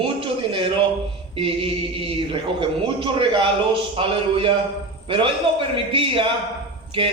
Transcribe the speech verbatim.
mucho dinero y, y, y recoge muchos regalos, aleluya, pero él no permitía